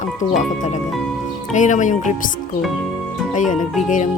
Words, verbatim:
Ang tuwa ko talaga. Ngayon naman yung grips ko. Ayun, nagbigay ng